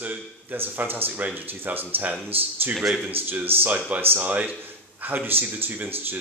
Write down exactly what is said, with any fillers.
So there's a fantastic range of two thousand tens, two Thank great you. vintages side by side. How do you see the two vintages